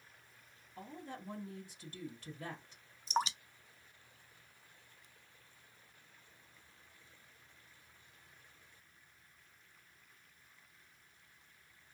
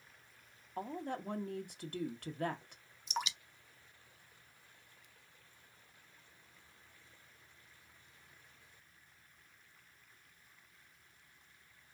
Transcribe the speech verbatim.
all that one needs to do to that.